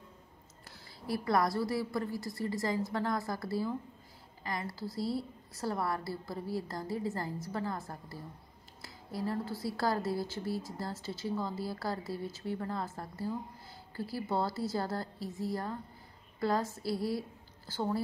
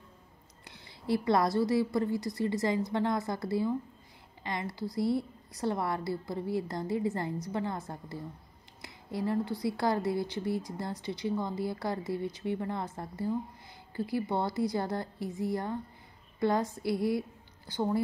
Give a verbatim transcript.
ਇਹ ਪਲਾਜ਼ੋ ਦੇ ਉੱਪਰ ਵੀ ਤੁਸੀਂ ਡਿਜ਼ਾਈਨਸ ਬਣਾ ਸਕਦੇ ਹੋ ਐਂਡ ਤੁਸੀਂ ਸਲਵਾਰ ਦੇ ਉੱਪਰ ਵੀ ਇੱਦਾਂ ਦੇ ਡਿਜ਼ਾਈਨਸ ਬਣਾ ਸਕਦੇ ਹੋ। ਇਹਨਾਂ ਨੂੰ ਤੁਸੀਂ ਘਰ ਦੇ ਵਿੱਚ ਵੀ ਜਿੱਦਾਂ ਸਟਿਚਿੰਗ ਆਉਂਦੀ ਹੈ ਘਰ ਦੇ ਵਿੱਚ ਵੀ ਬਣਾ ਸਕਦੇ ਹੋ ਕਿਉਂਕਿ ਬਹੁਤ ਹੀ ਜ਼ਿਆਦਾ ਈਜ਼ੀ ਆ, ਪਲੱਸ ਇਹ ਸੋਹਣੇ